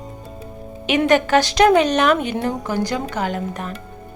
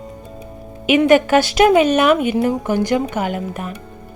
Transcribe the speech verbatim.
இந்த கஷ்டமெல்லாம் இன்னும் கொஞ்சம் காலம்தான்.